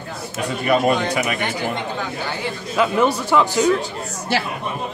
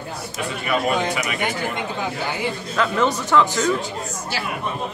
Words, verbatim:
Doesn't you got more than ten I can join? That Mill's the top two? Yeah.